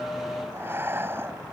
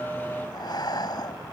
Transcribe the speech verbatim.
(no speech)